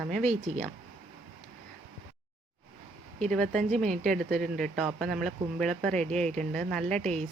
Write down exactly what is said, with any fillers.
സമയം വെയിറ്റ് ചെയ്യാം. ഇരുപത്തഞ്ച് മിനിറ്റ് എടുത്തിട്ടുണ്ട് കേട്ടോ. അപ്പോൾ നമ്മൾ കുമ്പിളപ്പം റെഡി ആയിട്ടുണ്ട്. നല്ല ടേസ്റ്റ്